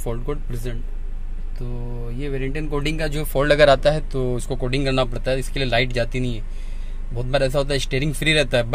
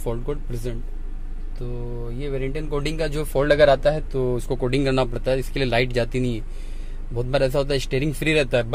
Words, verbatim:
Fault code present. तो ये variant coding का जो फॉल्ट अगर आता है तो इसको कोडिंग करना पड़ता है, इसके लिए लाइट जाती नहीं है। बहुत बार ऐसा होता है स्टीयरिंग फ्री रहता है